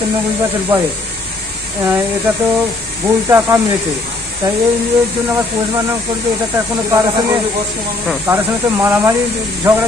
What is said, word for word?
নকুল পাতের বয়স, এটা তো গরুটা কামড়েছে, তাই এই এর জন্য আমার পোস্টমর্টম করবে, এটা তার কোনো কারোর সঙ্গে কারোর সঙ্গে তো মারামারি ঝগড়া